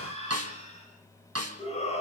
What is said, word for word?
(no speech)